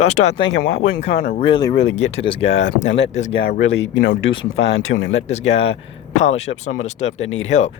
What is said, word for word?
But I started thinking, why wouldn't Connor really, really get to this guy and let this guy really, you know, do some fine tuning, let this guy polish up some of the stuff that need help?